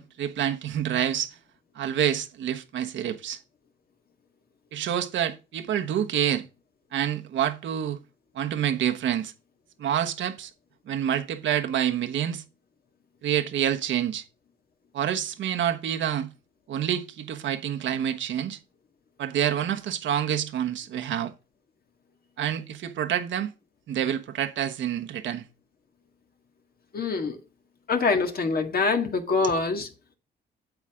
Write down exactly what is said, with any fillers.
Tree planting drives always lift my spirits. It shows that people do care and want to want to make difference. Small steps, when multiplied by millions, create real change. Forests may not be the only key to fighting climate change, but they are one of the strongest ones we have. And if we protect them, they will protect us in return. Hmm. A kind of thing like that because